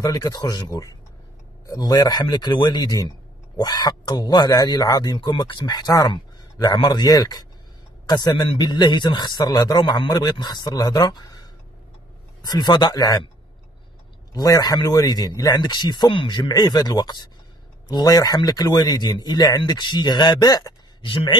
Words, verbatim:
اللي كتخرج تقول الله يرحم لك الوالدين وحق الله العلي العظيم كون ما كنت محترم العمر ديالك قسما بالله تنخسر الهضره وما عمري بغيت نخسر الهضره في الفضاء العام. الله يرحم الوالدين. الا عندك شي فم جمعيه في هذا الوقت. الله يرحم لك الوالدين. الا عندك شي غباء جمعيه